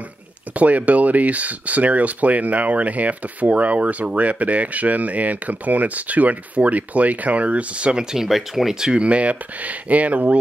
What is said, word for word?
playability, scenarios play in an hour and a half to four hours of rapid action, and components two hundred forty play counters, a seventeen by twenty-two map, and a rule